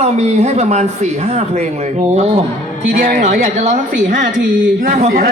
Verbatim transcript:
เรามีให้ประมาณ สี่ห้า เพลงเลยโอ้ทีเดียวเหรออยากจะร้องทั้ง สี่ห้า ที